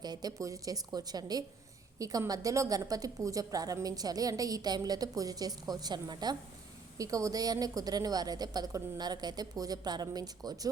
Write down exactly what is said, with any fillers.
అయితే పూజ చేసుకోవచ్చండి. ఇక మధ్యలో గణపతి పూజ ప్రారంభించాలి అంటే ఈ టైంలో అయితే పూజ చేసుకోవచ్చు అనమాట. ఇక ఉదయాన్నే కుదరని వారైతే పదకొండున్నరకు అయితే పూజ ప్రారంభించుకోవచ్చు.